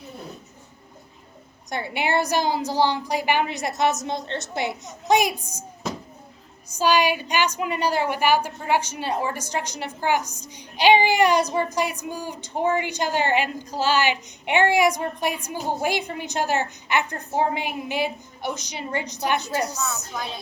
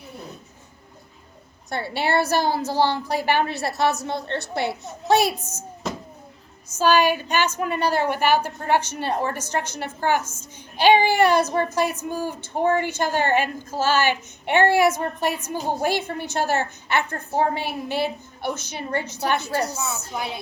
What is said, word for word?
Sorry, narrow zones along plate boundaries that cause the most earthquakes. Plates slide past one another without the production or destruction of crust. Areas where plates move toward each other and collide. Areas where plates move away from each other after forming mid-ocean ridge slash rifts.